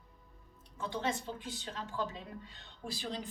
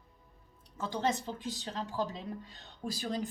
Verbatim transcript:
Quand on reste focus sur un problème ou sur une